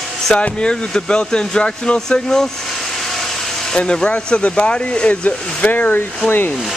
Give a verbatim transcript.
Side mirrors with the built-in directional signals. And the rest of the body is very clean.